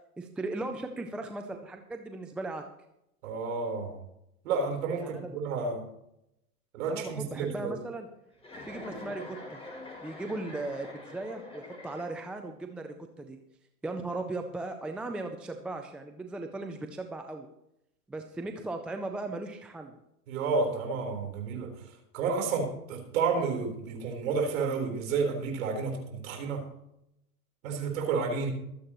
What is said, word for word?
استرقلهم شكل الفراخ مثلا، الحاجات دي بالنسبه لي عك. اه لا انت يعني ممكن انا ب... تقولها انا الرانش بحب بحبها مستريلا. مثلا. في جبنه اسمها ريكوتا، بيجيبوا ال- البيتزايه ويحط عليها ريحان والجبنه الريكوتا دي، يا نهار ابيض بقى. اي نعم هي ما بتشبعش، يعني البيتزا الايطالي مش بتشبع قوي، بس ميكس اطعمه بقى ملوش حل. يا طعمها جميلة. كمان أصلا الطعم بيكون واضح فيها قوي، مش زي الأمريكي العجينة بتكون تخينة، بس أنت بتاكل عجين.